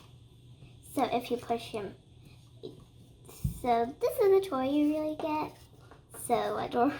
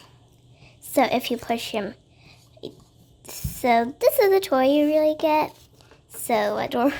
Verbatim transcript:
So if you push him, so this is the toy you really get. So adorable.